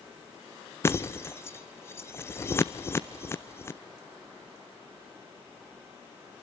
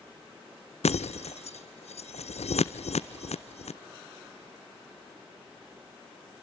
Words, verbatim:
(no speech)